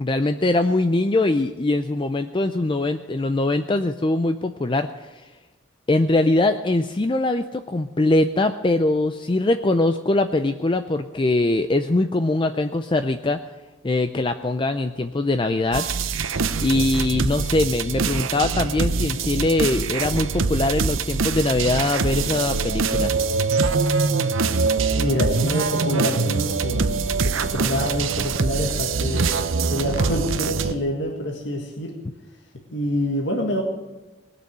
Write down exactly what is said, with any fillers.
Realmente era muy niño y, y en su momento, en, sus noven- en los noventas, estuvo muy popular. En realidad, en sí no la he visto completa, pero sí reconozco la película porque es muy común acá en Costa Rica eh, que la pongan en tiempos de Navidad. Y no sé, me, me preguntaba también si en Chile era muy popular en los tiempos de Navidad ver esa película. Mira, es muy popular, eh, una muy popular, aparte de la cultura chilena, por así decir. Y bueno, me,